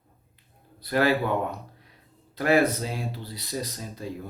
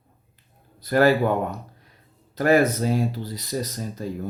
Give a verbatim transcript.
será igual a trezentos e sessenta e um